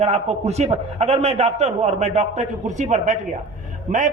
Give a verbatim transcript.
अगर आपको कुर्सी पर, अगर मैं डॉक्टर हूं और मैं डॉक्टर की कुर्सी पर बैठ गया, मैं